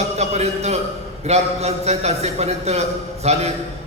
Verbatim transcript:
आतापर्यंत ग्रामपंचायत असेपर्यंत झाले.